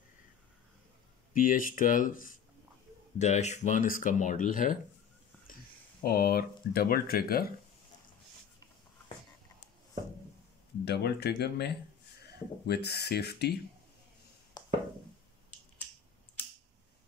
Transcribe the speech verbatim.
P H twelve dash one इसका model है और डबल ट्रिगर डबल ट्रिगर में विथ सेफ्टी